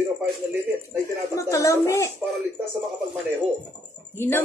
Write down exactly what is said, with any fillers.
zero five na limit na itinatakda para ligtas sa makapagmaneho.